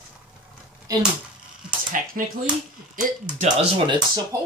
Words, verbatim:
And technically, it does what it's supposed to.